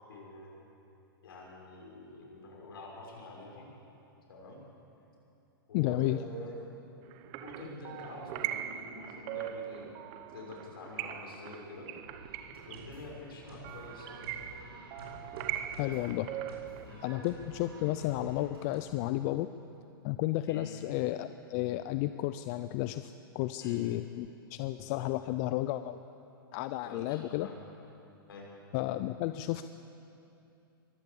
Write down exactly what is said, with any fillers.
جميل. ممكن ترجع أصلًا برضه ت تقدر تتعامل مع المصرية وكده، والدنيا بتمشي معاك كويس يعني. حلو والله. إمم. أنا كنت شُفت مثلًا على موقع اسمه علي بابا، أنا كنت داخل أس آآ آآ أجيب كرسي يعني وكده، أشوف كرسي عشان الصراحة الواحد ضهره وجعه قعدة على اللاب وكده. فاهم. فدخلت شُفت